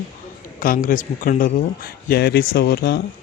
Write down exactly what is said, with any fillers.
ಕಾಂಗ್ರೆಸ್ ಮುಖಂಡರು ಹ್ಯಾರಿಸ್ ಅವರ